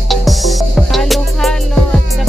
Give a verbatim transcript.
halo-halo at